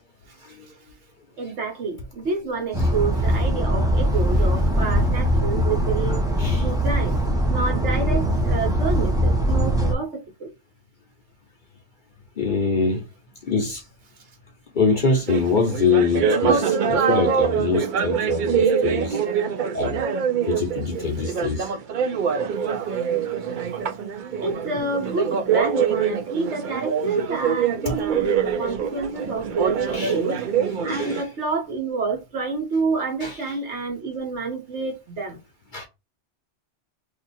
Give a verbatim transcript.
Exactly. This one explores the idea of echoes of past actions rippling through time. Not direct uh, journeys, it's more philosophical. Mm, it's oh, interesting. What's the twist? I feel like uh, most time travel stories are pretty predicted these days. It's a good blend. See, the characters have clear consequences of their choices, and the plot involves trying to understand and even manipulate them.